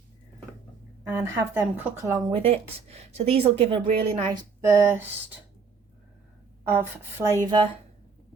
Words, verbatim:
and have them cook along with it. So these will give a really nice burst of flavour.